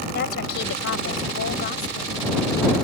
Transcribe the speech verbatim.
That's our key to confidence.